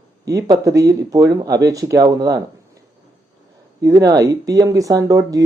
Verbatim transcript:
ഈ പദ്ധതിയിൽ ഇപ്പോഴും അപേക്ഷിക്കാവുന്നതാണ്. ഇതിനായി P M Kisan dot G